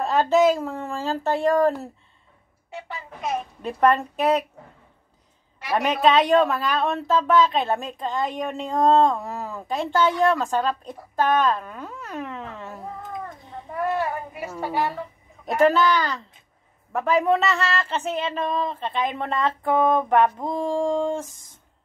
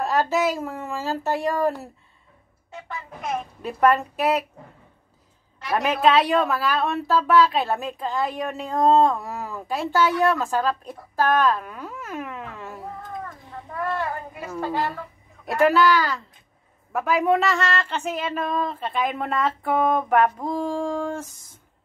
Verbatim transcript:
Adeng, manganta yun. Di pancake. Di pancake. Lami kayo, mga unta ba? Kay lami kayo ni o. Mm. Kain tayo, masarap ita. Mm. English, Tagalog. Ito na. Babay muna ha, kasi ano, kakain muna ako. Babus.